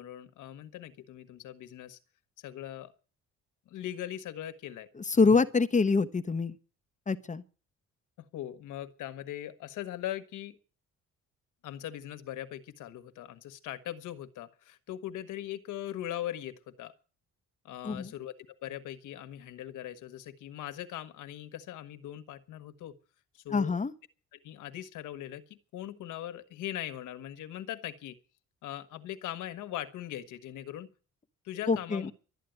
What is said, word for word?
करून अ, म्हणता ना, की तुम्ही तुमचा बिझनेस सगळं लीगली सगळं केलंय. सुरुवात तरी केली होती तुम्ही. अच्छा. हो, मग त्यामध्ये असं झालं, की आमचा बिझनेस बऱ्यापैकी चालू होता. आमचा स्टार्टअप जो होता, तो कुठेतरी एक अ, रुळावर येत होता. हो, अ, हो. सुरुवातीला बऱ्यापैकी आम्ही हँडल करायचो. जसं की माझं काम आणि कसं आम्ही दोन पार्टनर होतो. सो हां, हां. मी आधीच ठरवलेलं, की कोण कुणावर हे नाही होणार. म्हणजे म्हणतात ना, की अ, आपले कामं आहे ना वाटून घ्यायचे, जेणेकरून तुझ्या ओके. कामामुळे